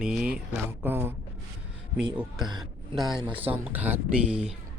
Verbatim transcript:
นี้เราก็มีโอกาสได้มาซ่อมคาร์ดดี